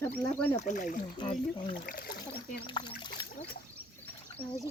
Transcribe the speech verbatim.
થપલા કોને પલાળી